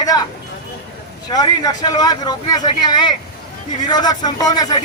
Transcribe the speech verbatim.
शहरी नक्षलवाद रोखण्यासाठी आहे की विरोधक संपवण्यासाठी?